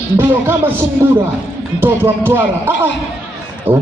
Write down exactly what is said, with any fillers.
mbio kama sungura, mtoto wa Mtwara. Ah ah.